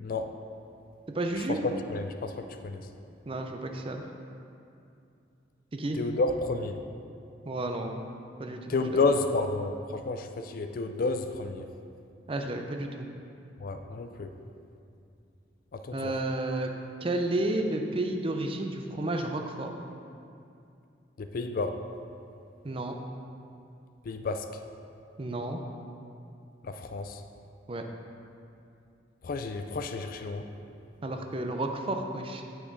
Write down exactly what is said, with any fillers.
Non. C'est pas Je pense Juju? pas que tu connais. Je pense pas que tu connaisses. Non, je vois pas qui c'est. C'est qui? Théodore Premier. Ouais, non, pas du tout. Je l'avais. Théodose, pardon. Franchement, je suis fatigué. Théodose Premier. Ah, je l'avais pas du tout. Ouais, moi non plus. À ton tour. Euh, quel est le pays d'origine du fromage Roquefort? Les Pays-Bas. Non, Pays Basque. non, La France. ouais. Pourquoi j'ai... Pourquoi je vais chercher loin? Alors que le Roquefort, wesh.